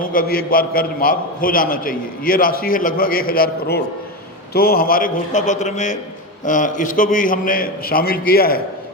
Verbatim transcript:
का भी एक बार कर्ज माफ हो जाना चाहिए। ये राशि है लगभग एक हज़ार करोड़। तो हमारे घोषणा पत्र में इसको भी हमने शामिल किया है